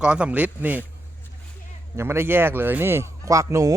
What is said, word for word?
กรณ์สำริดนี่ยังไม่ได้แยกเลยนี่ควักหนู